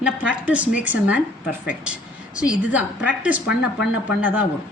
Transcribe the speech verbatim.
நான் practice makes a man perfect. So இதுதான் practice பண்ண பண்ண பண்ண தான் வரும்.